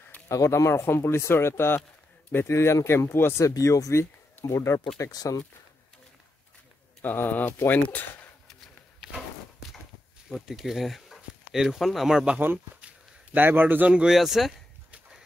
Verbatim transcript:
আগত আমাৰ অসম পুলিচৰ এটা বেটেলিয়ান কেম্পো আছে বি অ' ভি বৰ্ডাৰ প্ৰটেকশ্যন পইণ্ট গতিকে এই দুখন আমাৰ বাহন ড্ৰাইভাৰ দুজন গৈ আছে